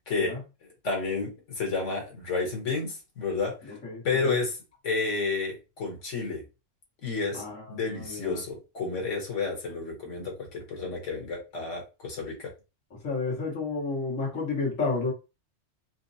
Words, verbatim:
que Ajá, también se llama rice and beans, ¿verdad? ok, ok. Pero es eh, con chile y es Ah, ya. delicioso. Comer eso, vea, se lo recomiendo a cualquier persona que venga a Costa Rica. O sea, debe ser como más condimentado, ¿no?